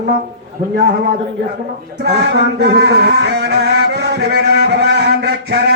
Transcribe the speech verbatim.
పుణ్యాహవాదం చేసుకున్నాం.